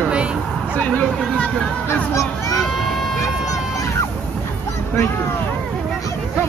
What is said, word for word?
Say hello to this girl. This one. Thank you.